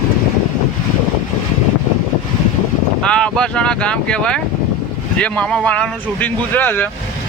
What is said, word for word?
આ અબાસણા ગામ કહેવાય, જે મામા વાણાનું શૂટિંગ ગુજરે છે